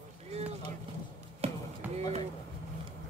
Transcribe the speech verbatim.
you.